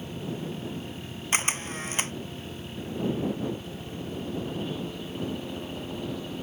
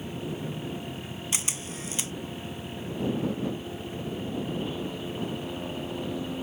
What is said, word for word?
(no speech)